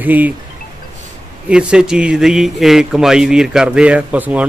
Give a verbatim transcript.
ही इस चीज़ की कमाई वीर करते हैं पशुओं